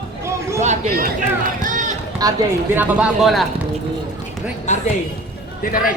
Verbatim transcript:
R J. R J, binababa ang bola. R J, dinarek.